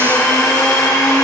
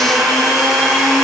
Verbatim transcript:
(no speech)